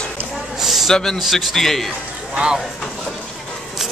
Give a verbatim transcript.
seven sixty-eight. Wow.